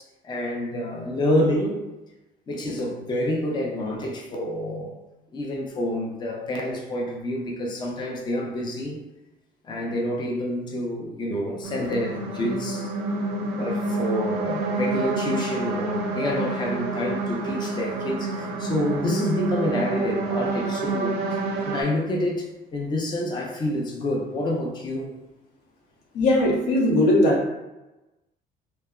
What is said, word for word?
and uh, learning, which is a very good advantage for even from the parents' point of view, because sometimes they are busy and they're not able to, you know, send their kids uh, for uh, regular tuition, or they are not having time to teach their kids. So this has become an added advantage. So when I look at it in this sense, I feel it's good. What about you? Yeah, it feels good in that